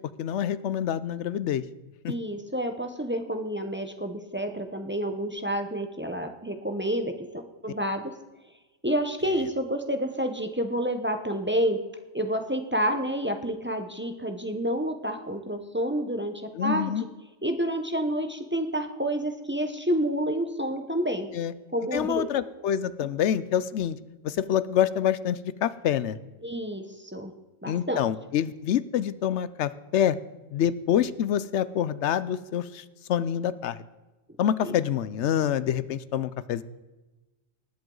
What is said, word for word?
Porque não é recomendado na gravidez. Isso, é, eu posso ver com a minha médica obstetra também alguns chás, né, que ela recomenda, que são Sim. provados. E eu acho que é É. isso, eu gostei dessa dica, eu vou levar também eu vou aceitar, né, e aplicar a dica de não lutar contra o sono durante a tarde, Uhum. e durante a noite tentar coisas que estimulem o sono também, É. E como tem uma outra li coisa também, que é o seguinte, você falou que gosta bastante de café, né? Isso, Então, bastante. evita de tomar café depois que você acordar do seu soninho da tarde. Toma café de manhã, de repente toma um cafezinho